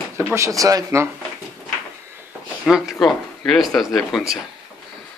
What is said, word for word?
Se posso Zeit, no? No, tako, greš ta zdaj, punce.